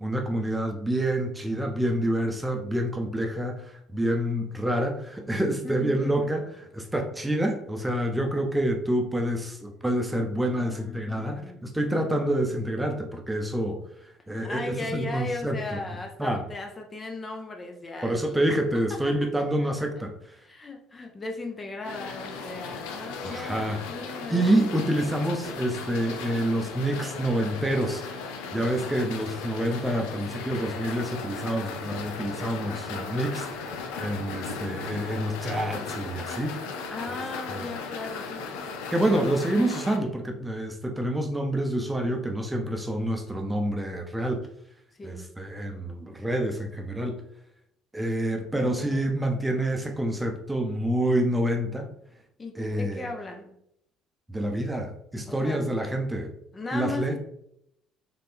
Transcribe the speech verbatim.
una comunidad bien chida, bien diversa, bien compleja, bien rara, este, bien loca, está chida. O sea, yo creo que tú puedes, puedes ser buena desintegrada. Estoy tratando de desintegrarte porque eso, eh, Ay, ese es ay, el ay, o concepto. sea, hasta, te, Ah, hasta tienen nombres por ya. eso te dije, te estoy invitando a una secta. Desintegrada, o sea, no, Ajá. Y mm, utilizamos este, eh, los nicks noventeros. Ya ves que en los noventa, a principios dos mil utilizaban, utilizábamos los nicks en, este, en, en los chats y así. ah, Este, ya, claro, sí. que bueno, lo seguimos usando porque este, tenemos nombres de usuario que no siempre son nuestro nombre real, Sí. este, en redes en general. Eh, pero sí mantiene ese concepto muy noventa, ¿Y qué- de qué eh, hablan? de la vida, O historias sea, de la gente. nada Las más, lee.